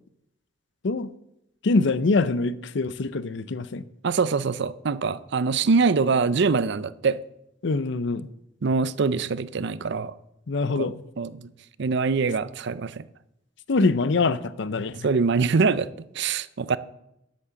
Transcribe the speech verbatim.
と、現在にまでの X をすることができません。あ、そうそうそうそう。なんか、あの、親愛度がじゅうまでなんだって。うんうんうん。のストーリーしかできてないから。なるほど。エヌアイエー が使えません。ストーリー間に合わなかったんだね。ストーリー間に合わなかった。分かった。